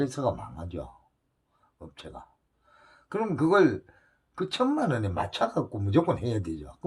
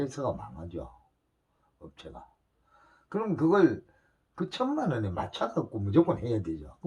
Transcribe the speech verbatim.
회사가 망하죠. 업체가. 그럼 그걸 그 천만 원에 맞춰갖고 무조건 해야 되죠.